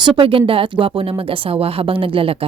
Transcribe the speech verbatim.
Super ganda at gwapo ng mag-asawa habang naglalakad